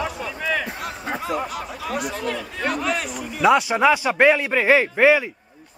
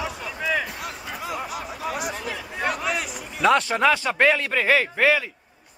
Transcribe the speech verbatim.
Naša, naša, Beli bre, hej, Beli!